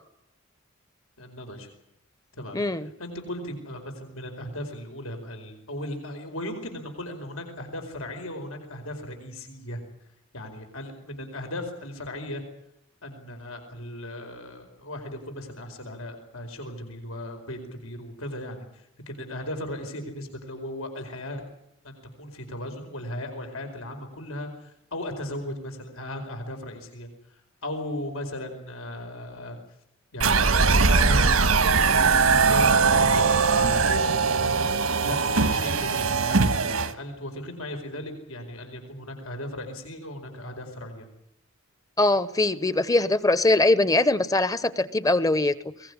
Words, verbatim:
النضج. تمام. مم. أنت قلتي مثلا من الأهداف الأولى أو ويمكن أن نقول أن هناك أهداف فرعية وهناك أهداف رئيسية. يعني من الأهداف الفرعية أن الواحد يقول بس أنا أحصل على شغل جميل وبيت كبير وكذا يعني، لكن الأهداف الرئيسية بالنسبة له هو الحياة أن تكون في توازن، والحياة والحياة العامة كلها، أو أتزوج مثلا، أهداف رئيسية، أو مثلا يعني هل توافقين معي في ذلك؟ يعني أن يكون هناك أهداف رئيسية وهناك أهداف فرعية. اه في بيبقى فيه اهداف رئيسيه لاي بني ادم، بس على حسب ترتيب اولوياته.